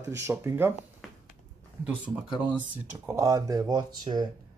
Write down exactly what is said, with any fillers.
Tri shoppinga. Tu su makaronsi, čokolade, voće,